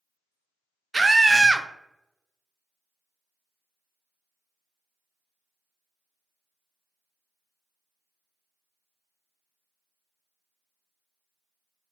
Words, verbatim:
(no speech)